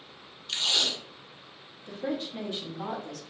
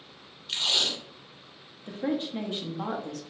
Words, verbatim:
The French nation bought this